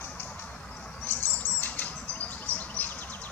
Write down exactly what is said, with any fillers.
(no speech)